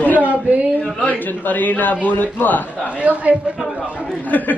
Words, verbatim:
Grabe. Diyan pa rin nabunot mo ah. Yung effort mo.